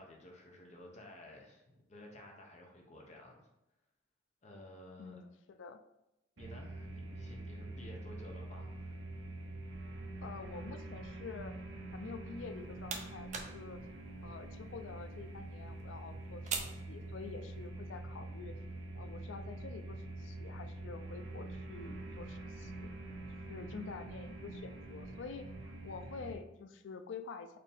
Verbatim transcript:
到底就是是留在留在加拿大还是回国这样子。呃，嗯，是的。你呢？你你现你们毕业多久了吗？呃，我目前是还没有毕业的一个状态，就是呃之后的这三年我要做实习，所以也是会在考虑，呃，我是要在这里做实习，还是回国去做实习，就是正在面临这个选择，所以我会就是规划一下。